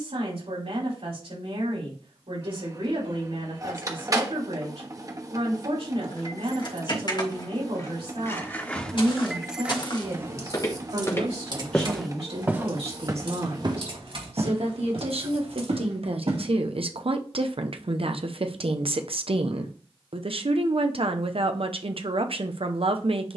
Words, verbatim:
signs were manifest to Mary, were disagreeably manifest to Silverbridge, were unfortunately manifest to Lady Mabel herself. Nearly twenty years, a minister changed and polished these lines, so that the edition of fifteen thirty-two is quite different from that of fifteen sixteen. The shooting went on without much interruption from lovemaking.